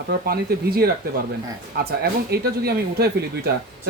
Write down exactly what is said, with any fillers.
আপনারা পানিতে ভিজিয়ে রাখতে পারবেন। আচ্ছা, এবং এটা যদি আমি উঠাই ফেলি দুইটা,